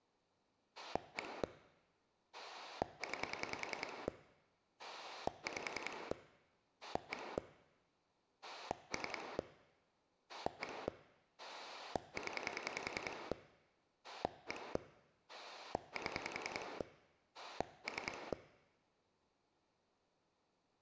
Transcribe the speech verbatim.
(no speech)